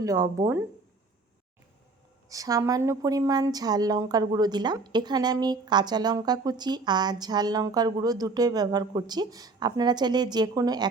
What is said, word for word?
লবণ, সামান্য পরিমাণ ঝাল লঙ্কার গুঁড়ো দিলাম। এখানে আমি কাঁচা লঙ্কা কুচি আর ঝাল লঙ্কার গুঁড়ো দুটোই ব্যবহার করছি। আপনারা চাইলে যে কোনো